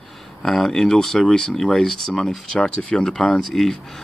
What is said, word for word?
Uh, and also recently raised some money for charity, a few hundred pounds. Eve